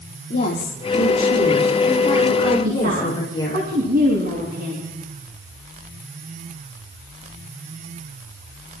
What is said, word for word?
Yes, it's true. We've got some ideas over here. What do you know of him?